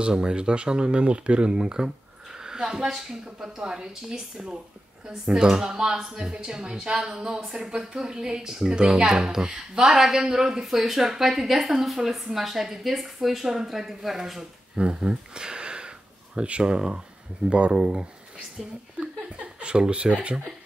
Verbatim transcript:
aici, da? Așa noi mai mult pe rând mâncăm. Da, îmi place că încăpătoare, ce este loc. Când stăm da. la masă, noi facem aici anul nou, sărbătorile aici, că da, de iarnă. Da, da. Vara avem noroc de foiușor, poate de asta nu folosim așa de des, că foiușor într-adevăr ajută. Uh-huh. Aici barul și lui Sergiu.